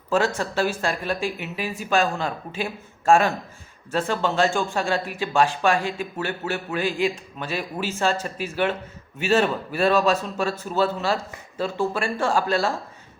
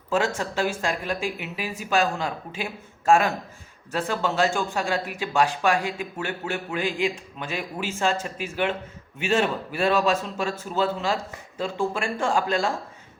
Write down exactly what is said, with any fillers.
परत सत्तावीस तारखेला ते इंटेन्सिफाय होणार. कुठे? कारण जसं बंगालच्या उपसागरातील जे बाष्प आहे ते पुढे पुढे पुढे येत म्हणजे उडीसा, छत्तीसगड, विदर्भ विदर्भापासून परत सुरुवात होणार. तर तोपर्यंत आपल्याला